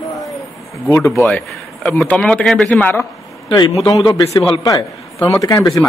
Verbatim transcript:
good boy तमे मते कहीं बेसी मारो ए मु तुमको तो बेसी भल पाए तमे मते कहीं बेसी